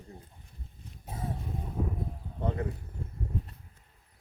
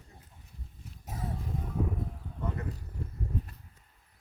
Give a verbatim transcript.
ఆఖరి